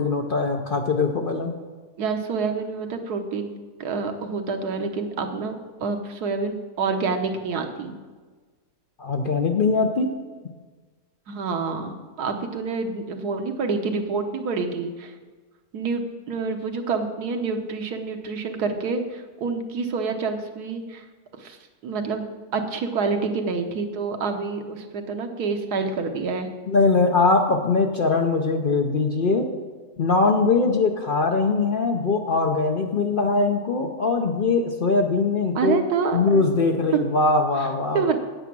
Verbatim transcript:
होता है, खा के देखो पहले। यार सोयाबीन में मतलब प्रोटीन होता तो है, लेकिन अब ना अ, सोयाबीन ऑर्गेनिक नहीं आती। ऑर्गेनिक नहीं आती? हाँ, अभी तूने वो नहीं पढ़ी थी, रिपोर्ट नहीं पढ़ी थी? न्यू वो जो कंपनी है न्यूट्रिशन न्यूट्रिशन करके, उनकी सोया चंक्स भी फ- मतलब अच्छी क्वालिटी की नहीं थी, तो अभी उस पे तो ना केस फाइल कर दिया है। नहीं नहीं, आप अपने चरण मुझे भेज दीजिए। नॉन वेज ये खा रही हैं, वो ऑर्गेनिक मिल रहा है इनको, और ये सोयाबीन में इनको अरे तो न्यूज देख रही। वाह वाह वाह तो वाह।